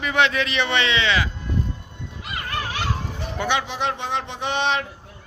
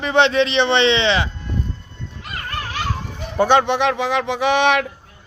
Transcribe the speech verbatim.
દે રહીએ ભાઈ. પકડ પકડ પકડ પકડ